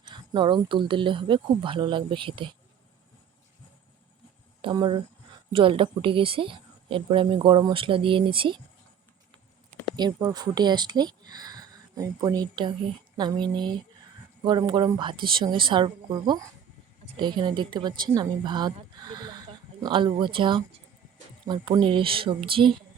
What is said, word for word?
নরম তুলতুলে হবে, খুব ভালো লাগবে খেতে। তো আমার জলটা ফুটে গেছে, এরপরে আমি গরম মশলা দিয়ে নিছি। এরপর ফুটে আসলেই আমি পনিরটাকে নামিয়ে নিয়ে গরম গরম ভাতের সঙ্গে সার্ভ করব। তো এখানে দেখতে পাচ্ছেন আমি ভাত, আলু ভাজা আর পনিরের সবজি